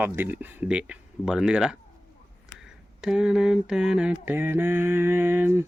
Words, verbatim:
Of the day బాగుంది కదా.